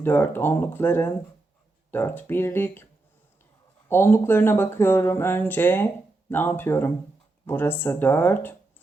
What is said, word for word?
dört onlukların, dört birlik. Onluklarına bakıyorum önce. Ne yapıyorum? Burası dört.